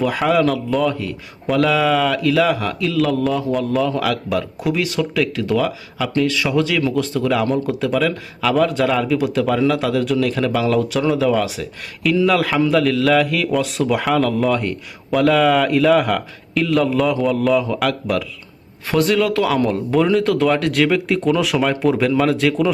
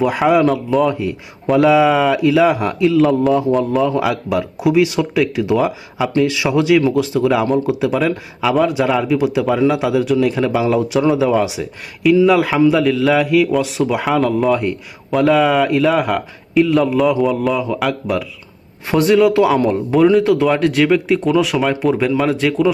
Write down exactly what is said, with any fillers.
সুবহানাল্লাহি ওয়ালা ইলাহা ইল্লাল্লাহু আল্লাহু আকবার। খুবই ছোট্ট একটি দোয়া, আপনি সহজেই মুখস্থ করে আমল করতে পারেন। আবার যারা আরবি পড়তে পারেন না তাদের জন্য এখানে বাংলা উচ্চারণও দেওয়া আছে। ইন্নাল হামদালিল্লাহি ওয়া সুবহানাল্লাহি ওয়ালা ইলাহা ইল্লাল্লাহু আল্লাহু আকবার। ফজিলত আমল, বর্ণিত দোয়াটি যে ব্যক্তি কোনো সময় পড়বেন, মানে যে কোনো